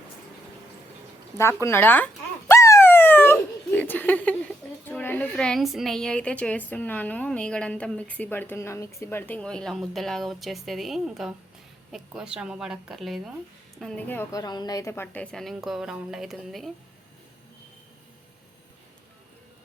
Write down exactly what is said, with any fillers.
దాక్కున్నాడా? చూడండి ఫ్రెండ్స్, నెయ్యి అయితే చేస్తున్నాను. మీగడంతా మిక్సీ పడుతున్నా. మిక్సీ పడితే ఇంకో ఇలా ముద్దలాగా వచ్చేస్తుంది. ఇంకా ఎక్కువ శ్రమ పడక్కర్లేదు. అందుకే ఒక రౌండ్ అయితే పట్టేసాను, ఇంకో రౌండ్ అవుతుంది.